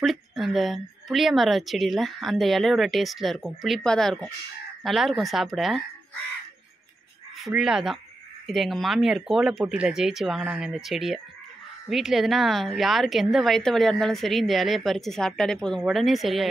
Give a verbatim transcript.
புளி அந்த புளிய மர செடியில் அந்த இலையோட டேஸ்ட்டில் இருக்கும், புளிப்பாக தான் இருக்கும், நல்லாயிருக்கும் சாப்பிட. ஃபுல்லாக தான் இது எங்கள் மாமியார் கோல போட்டியில் ஜெயிச்சு வாங்கினாங்க இந்த செடியை. வீட்டில் எதுனா யாருக்கு எந்த வயிற்று வலியாக இருந்தாலும் சரி இந்த இலையை பறித்து சாப்பிட்டாலே போதும், உடனே சரியாக